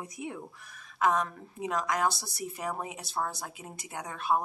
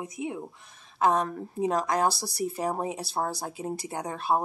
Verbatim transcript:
with you. Um, you know, I also see family as far as like getting together, holidays.